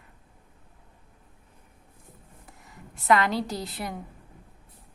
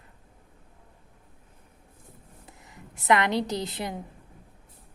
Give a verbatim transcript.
Sanitation.